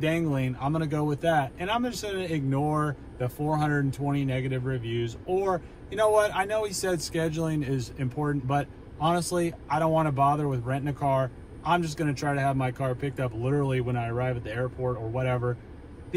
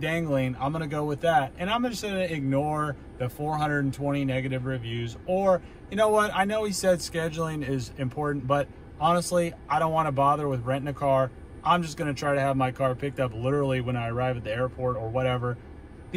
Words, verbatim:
dangling, I'm gonna go with that. And I'm just gonna ignore the four hundred twenty negative reviews. Or, you know what, I know he said scheduling is important, but honestly, I don't wanna bother with renting a car. I'm just gonna try to have my car picked up literally when I arrive at the airport or whatever.